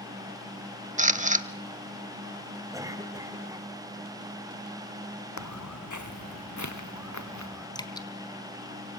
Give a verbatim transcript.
(no speech)